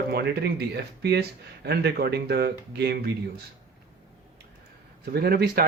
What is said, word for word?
monitoring the F P S and recording the game videos. So we're going to be starting